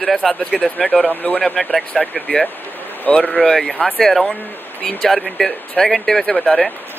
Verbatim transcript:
सात बज के दस मिनट और हम लोगों ने अपना ट्रैक स्टार्ट कर दिया है और यहाँ से अराउंड तीन चार घंटे छः घंटे वैसे बता रहे हैं